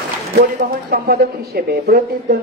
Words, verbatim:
পরিবহন সম্পাদক হিসেবে প্রতিদ্বন্দ্বী